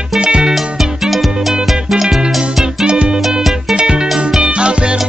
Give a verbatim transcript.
(no speech)